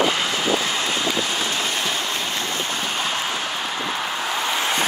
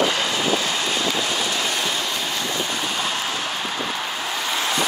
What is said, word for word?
(no speech)